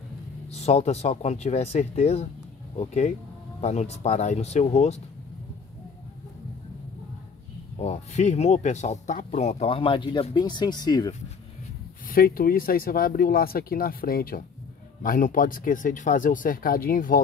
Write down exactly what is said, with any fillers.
Solta só quando tiver certeza, ok? Para não disparar aí no seu rosto. Ó, firmou, pessoal, tá pronto. É uma armadilha bem sensível. Feito isso, aí você vai abrir o laço aqui na frente, ó. Mas não pode esquecer de fazer o cercadinho em volta.